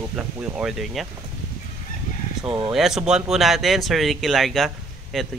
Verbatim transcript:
Group lang po yung order niya. So, yan, subukan po natin, Sir Ricky Larga. Ito